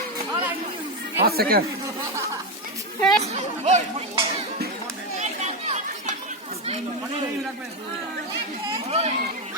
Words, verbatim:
পাঁচ সেকেন্ড।